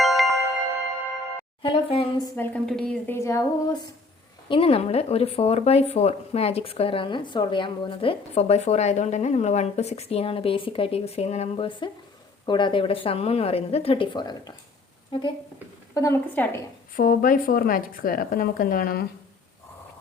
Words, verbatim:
Hello friends, welcome to ഡീസ് ദേജാവൂസ്. ഇന്ന് നമ്മൾ ഒരു four by four magic square ആണ് സോൾവ് ചെയ്യാൻ പോകുന്നത്. ഫോർ ബൈ ഫോർ ആയതുകൊണ്ട് തന്നെ നമ്മൾ വൺ ടു സിക്സ്റ്റീൻ ആണ് ബേസിക് ആയിട്ട് യൂസ് ചെയ്യുന്ന നമ്പേഴ്സ്. കൂടാതെ ഇവിടെ സം എന്ന് പറയുന്നത് തേർട്ടി ഫോർ ആണ് കേട്ടോ. ഓക്കെ, അപ്പോൾ നമുക്ക് സ്റ്റാർട്ട് ചെയ്യാം. Four by four magic square. അപ്പോൾ നമുക്ക് എന്ത് വേണം?